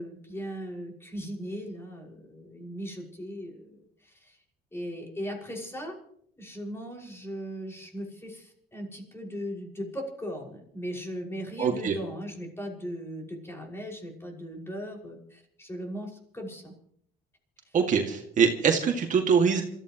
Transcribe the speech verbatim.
bien, heu, cuisiné là, heu, et mijoté, heu et et après ça, je mange, heu, je me fais f un petit peu de de pop-corn, mais je mets rien OK. dedans, hein. Je mets pas de de caramel, je mets pas de beurre, heu, je le mange comme ça. OK et est-ce que tu t'autorises